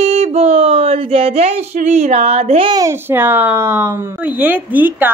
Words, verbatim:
बोल जय जय श्री राधे श्याम। तो ये थी